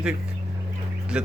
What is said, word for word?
Для